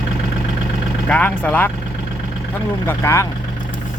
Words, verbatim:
กลางสลักทั้งลุมกับกลาง